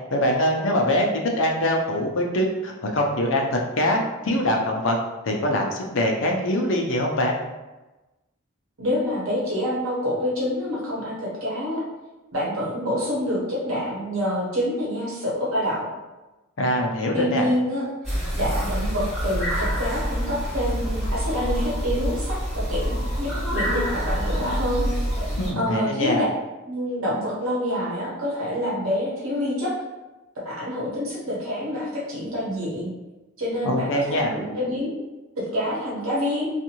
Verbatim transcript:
Vậy bạn ơi, nếu mà bé chỉ thích ăn rau củ với trứng mà không chịu ăn thịt cá, thiếu đạm động vật thì có làm sức đề kháng yếu đi nhiều không bạn? À, mình hiểu rồi Tuy nè. Ừm, hay Ờ, đó thiếu nha. đạm động vật lâu dài á, có thể làm bé thiếu vi chất và ảnh hưởng đến sức đề kháng và phát triển toàn diện. Cho nên Ok bạn có thể nha. thử chế biến thịt cá thành cá viên